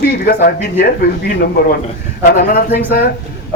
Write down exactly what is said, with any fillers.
because I've been here, will be number one. And another thing, sir,